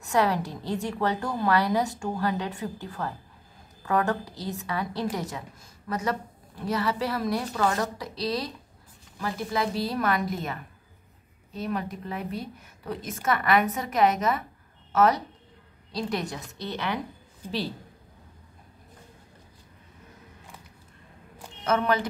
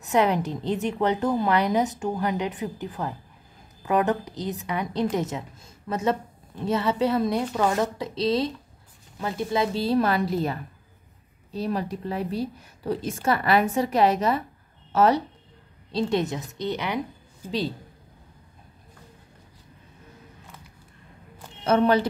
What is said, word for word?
seventeen is equal to minus two hundred fifty-five. Product is an integer, मतलब यहाँ पे हमने प्रोडक्ट ए मल्टीप्लाई बी मान लिया, ए मल्टीप्लाई बी, तो इसका आंसर क्या आएगा, all integers A and B, और मल्टी